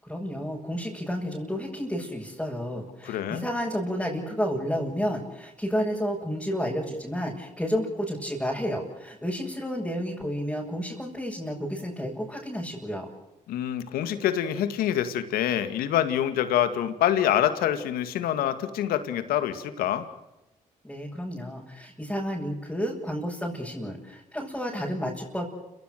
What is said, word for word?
그럼요. 공식 기관 계정도 해킹될 수 있어요. 그래? 이상한 정보나 링크가 올라오면 기관에서 공지로 알려주지만 계정 복구 조치가 해요. 의심스러운 내용이 보이면 공식 홈페이지나 고객센터에 꼭 확인하시고요. 음, 공식 계정이 해킹이 됐을 때 일반 이용자가 좀 빨리 알아차릴 수 있는 신호나 특징 같은 게 따로 있을까? 네, 그럼요. 이상한 링크, 광고성 게시물, 평소와 다른 맞춤법